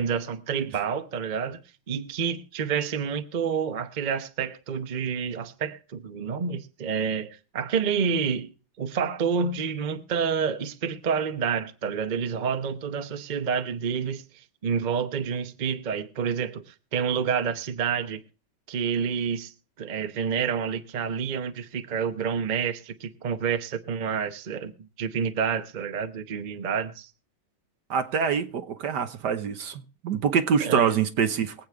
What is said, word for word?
organização tribal, tá ligado? E que tivesse muito aquele aspecto de... Aspecto do nome? É, aquele... O fator de muita espiritualidade, tá ligado? Eles rodam toda a sociedade deles em volta de um espírito. Aí, por exemplo, tem um lugar da cidade que eles é, veneram ali, que ali é onde fica o grão-mestre que conversa com as é, divindades, tá ligado? Divindades. Até aí, pô, qualquer raça faz isso. Por que que os Trolls em específico?